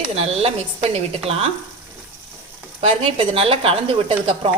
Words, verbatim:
இது நல்லா மிக்ஸ் பண்ணி விட்டுக்கலாம் பாருங்க. இப்போ இது நல்லா கலந்து விட்டதுக்கப்புறம்